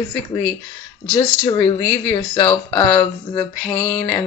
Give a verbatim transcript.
Basically, just to relieve yourself of the pain and